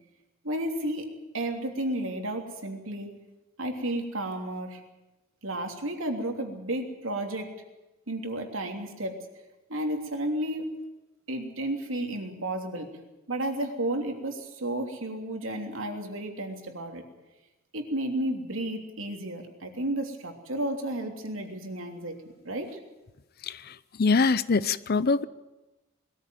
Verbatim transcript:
When I see everything laid out simply, I feel calmer. Last week I broke a big project into a tiny steps and it suddenly it didn't feel impossible. But as a whole it was so huge and I was very tensed about it. It made me breathe easier. I think the structure also helps in reducing anxiety, right? Yes, that's probably